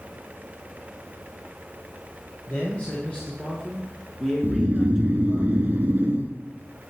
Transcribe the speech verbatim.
Then, said Missus Coffin, we agreed not to depart.